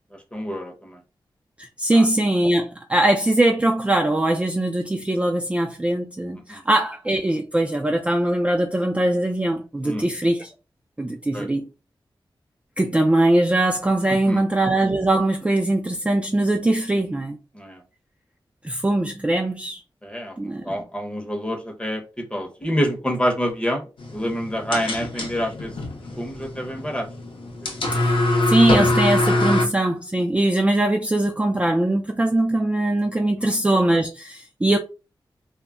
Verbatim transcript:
Acho que é um euro também. Sim, Ah, sim, a é preciso é procurar, ou às vezes no duty free logo assim à frente. uhum, Ah, e e pois, agora estava-me a lembrar de outra vantagem de avião, o duty hum, free. O duty pois. free. Que também já se consegue Uhum, encontrar às vezes algumas coisas interessantes no duty free, não é? é. Perfumes, cremes, É, há uns há há uns valores até apetitosos. E mesmo quando vais no avião, eu lembro-me da Ryanair vender às vezes perfumes até bem baratos. Que sim, eles têm essa promoção, sim. E também já vi pessoas a comprar, mas por acaso nunca me nunca me interessou, mas e eu